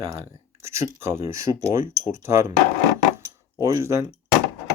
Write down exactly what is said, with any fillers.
Yani küçük kalıyor. Şu boy kurtarmıyor. O yüzden